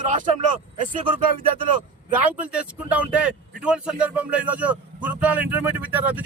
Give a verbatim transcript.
రాష్ట్రంలో ఎస్సీ గురుకుల విద్యార్థులు ర్యాంకులు తెచ్చుకుంటా ఉంటే ఇటువంటి సందర్భంలో ఈరోజు గురుకులాల ఇంటర్మీడియట్ విద్య రద్దు